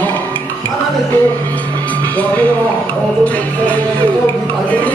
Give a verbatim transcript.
하나 됐어.